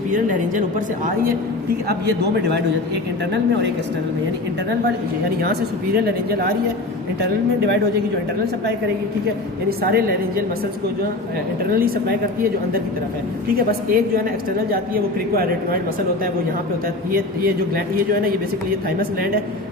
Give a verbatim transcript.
स्पीरल लहर इंजन ऊपर से आ रही है, ठीक है। अब ये दो में डिवाइड हो जाती है, एक इंटरनल में और एक एक्सटर्नल में। यानी इंटरनल वाली यानी यहाँ से सुपीरियर लहर इंजन आ रही है, इंटरनल में डिवाइड हो जाएगी जो इंटरनल सप्लाई करेगी, ठीक है। यानी सारे लहर इंजन मसल्स को जो है इंटरनली सप्लाई करती है जो अंदर की तरफ है, ठीक है। बस एक जो है ना एक्सटर्नल जाती है, वो क्रिको एरेटिनॉइड मसल होता है, वो यहाँ पे होता है। ये ये जो ग्लैंड ये जो है ना ये बेसिकली ये थाइमस ग्लैंड है।